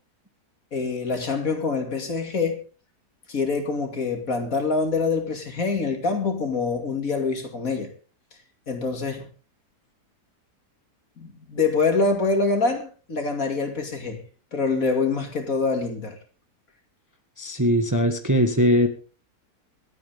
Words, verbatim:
eh, la Champions con el P S G, quiere como que plantar la bandera del P S G en el campo como un día lo hizo con ella. Entonces, de poderla, poderla ganar, la ganaría el P S G, pero le voy más que todo al Inter. Sí, sabes que ese